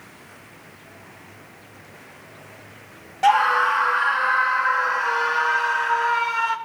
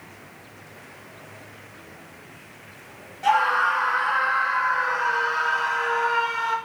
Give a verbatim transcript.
(no speech)